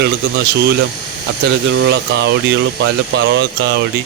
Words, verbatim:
എടുക്കുന്ന ശൂലം, അത്തരത്തിലുള്ള കാവടികൾ, പല പറവക്കാവടി,